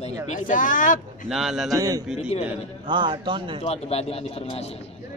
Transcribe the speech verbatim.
ना ला ला जन पीटी हाँ टॉन ने तो तो बाद में फरमाइश